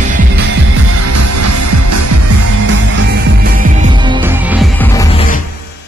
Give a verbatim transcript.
(no speech)